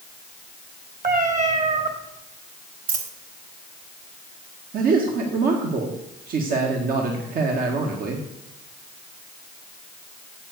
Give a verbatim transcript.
"That is quite remarkable," she said, and nodded her head ironically.